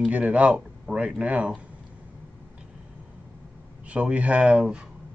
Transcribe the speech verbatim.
Get it out right now. So we have